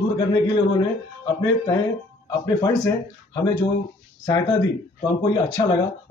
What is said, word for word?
दूर करने के लिए उन्होंने अपने तय अपने फंड से हमें जो सहायता दी तो हमको ये अच्छा लगा।